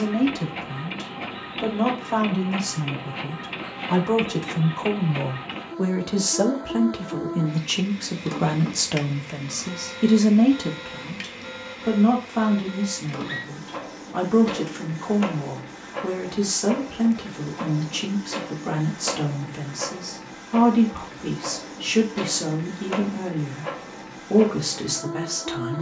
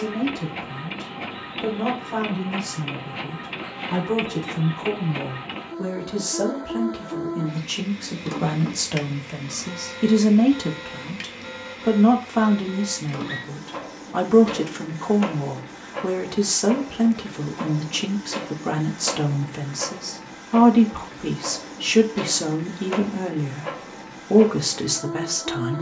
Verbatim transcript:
a native plant, but not found in this neighbourhood. I brought it from Cornwall, where it is so plentiful in the chinks of the granite stone fences. It is a native plant, but not found in this neighbourhood. I brought it from Cornwall, where it is so plentiful in the chinks of the granite stone fences. Hardy poppies should be sown even earlier. August is the best time.